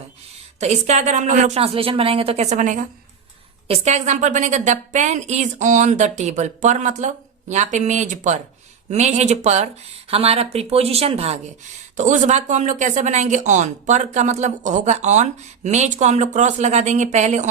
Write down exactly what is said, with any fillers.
तो इसका अगर हम लोग ट्रांसलेशन बनाएंगे तो कैसे बनेगा, इसका एग्जाम्पल बनेगा the pen is on the table. पर मतलब यहाँ पे मेज पर, मेज पर हमारा प्रीपोजिशन भाग है, तो उस भाग को हम लोग कैसे बनाएंगे ऑन। पर का मतलब होगा ऑन, मेज को हम लोग क्रॉस लगा देंगे पहले